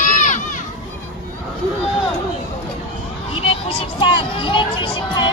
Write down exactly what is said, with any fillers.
이백구십삼, 이백칠십팔